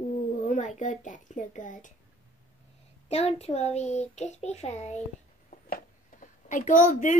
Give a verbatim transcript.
Ooh, oh my god, that's not good. Don't worry, just be fine. I got this.